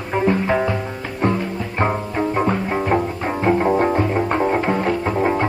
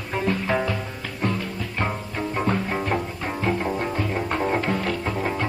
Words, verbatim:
(no speech)